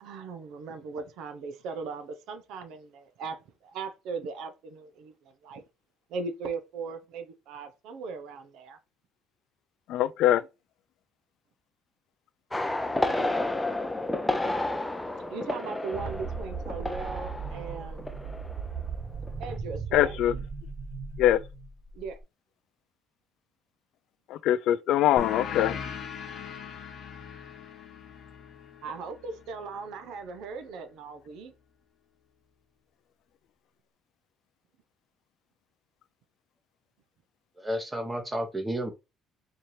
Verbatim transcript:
I don't remember what time they settled down, but sometime in the after, after the afternoon, evening, like maybe three or four, maybe five, somewhere around there. Okay. You talking about the one between Terrell and Edris, right? Edris, yes. Yeah. Okay, so it's still on. Okay. I hope it's still on. I haven't heard nothing all week. Last time I talked to him,